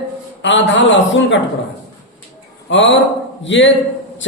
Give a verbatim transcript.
आधा लहसुन कट करा है और ये